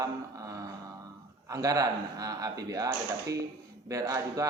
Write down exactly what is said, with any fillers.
uh, anggaran uh, A P B A, tetapi B R A juga